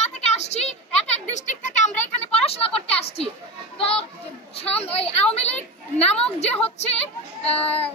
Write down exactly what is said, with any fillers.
থেকে আসছি, এক এক ডিস্ট্রিক্ট থেকে আমরা এখানে পড়াশোনা করতে আসছি। তো ওই আওয়ামী লীগ নামক যে হচ্ছে